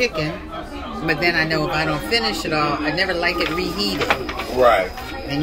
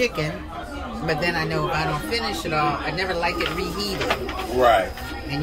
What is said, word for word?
chicken, but then I know if I don't finish it all, I never like it reheated. Right.